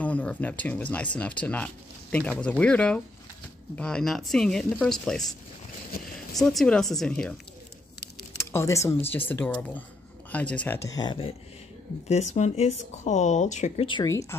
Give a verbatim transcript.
owner of Neptune was nice enough to not think I was a weirdo by not seeing it in the first place. So let's see what else is in here. Oh, this one was just adorable. I just had to have it. This one is called Trick or Treat.